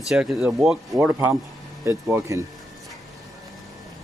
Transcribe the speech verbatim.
Check the water pump, it's working.